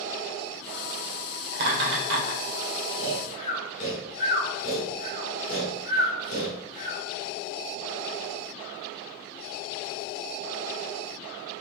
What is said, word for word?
(no speech)